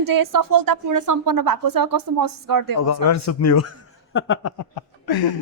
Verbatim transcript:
Day सफलतापूर्ण सम्पन्न भएको छ, कस्तो महसुस गर्दै हुनुहुन्छ? घर सुत्ने हो।